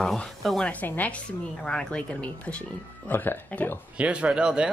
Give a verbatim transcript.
But when I say next to me, ironically, gonna be pushing you away. Okay, okay, deal. Here's Rydell down.